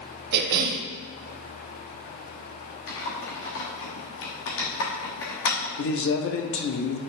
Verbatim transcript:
It is evident to me